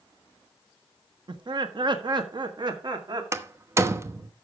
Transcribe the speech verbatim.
(no speech)